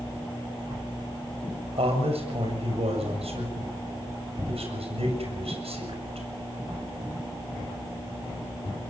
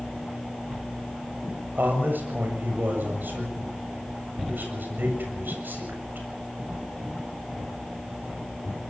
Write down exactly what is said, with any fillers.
On this point he was uncertain. This was nature's secret.